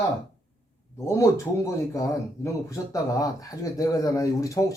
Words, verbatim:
너무 좋은 거니까 이런 거 보셨다가 나중에 내가 잖아요 우리 청욱